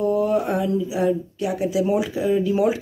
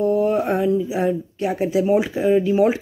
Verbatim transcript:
तो क्या कहते हैं मोल्ट डिमोल्ट